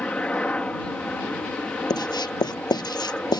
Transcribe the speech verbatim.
(no speech)